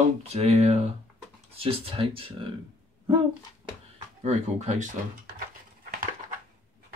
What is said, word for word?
Oh dear. It's just take two. Oh. Very cool case though.